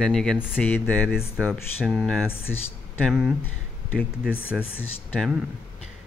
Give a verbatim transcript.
Then you can see there is the option uh, system. Click this uh, system.